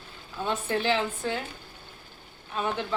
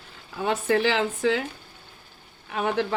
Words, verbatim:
আমার ছেলে আনছে আমাদের